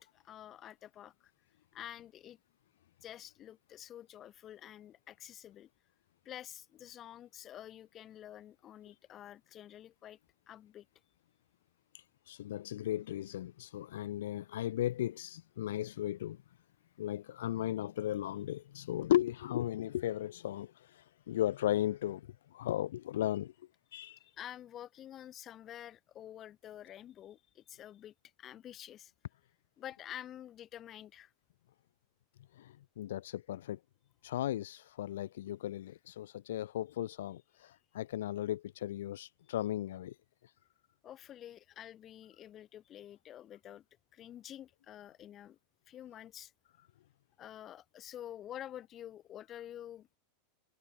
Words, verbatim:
uh, at the park, and it just looked so joyful and accessible. Plus, the songs uh, you can learn on it are generally quite upbeat. So that's a great reason. So and uh, I bet it's nice way to like unwind after a long day. So do you have any favorite song you are trying to uh, learn? I'm working on Somewhere Over the Rainbow. It's a bit ambitious, but I'm determined. That's a perfect choice for like a ukulele. So such a hopeful song. I can already picture you strumming away. Hopefully, I'll be able to play it uh, without cringing uh, in a few months. Uh, so, what about you? What are you